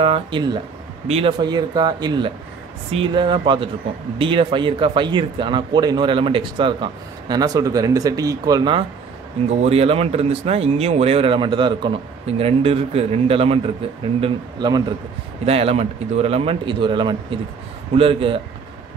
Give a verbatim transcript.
இல்லை. பியில் ஃபைவ் இருக்கா? இல்லை. சியில் தான் பார்த்துட்ருக்கோம். டியில் ஃபைவ் இருக்கா? ஃபைவ் இருக்குது. ஆனால் கூட இன்னொரு எலமெண்ட் எக்ஸ்ட்ரா இருக்கான். நான் என்ன சொல்லிருக்கேன், ரெண்டு செட்டு ஈக்குவல்னா இங்கே ஒரு எலமெண்ட் இருந்துச்சுன்னா இங்கேயும் ஒரே ஒரு எலமெண்ட் தான் இருக்கணும். இங்கே ரெண்டு இருக்குது, ரெண்டு எலமெண்ட் இருக்குது, ரெண்டு எலமெண்ட் இருக்குது. இதுதான் எலமெண்ட். இது ஒரு எலமெண்ட், இது ஒரு எலமெண்ட். இதுக்கு உள்ளே இருக்க